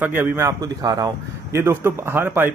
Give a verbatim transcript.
कि अभी मैं आपको दिखा रहा हूँ। ये दोस्तों हर पाइप